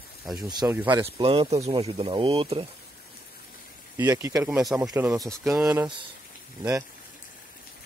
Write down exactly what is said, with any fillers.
A junção de várias plantas, uma ajuda na outra. E aqui quero começar mostrando as nossas canas, né?